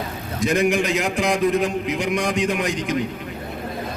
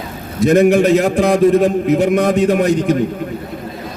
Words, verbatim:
ജനങ്ങളുടെ യാത്രാ ദുരിതം വിവരണാതീതമായിരിക്കുന്നു.